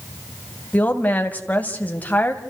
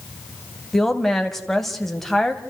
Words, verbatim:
The old man expressed his entire